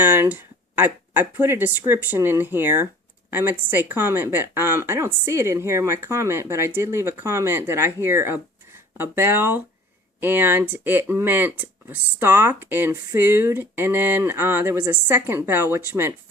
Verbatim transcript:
And I, I put a description in here. I meant to say comment, but um, I don't see it in here in my comment, but I did leave a comment that I hear a, a bell, and it meant stock and food, and then uh, there was a second bell which meant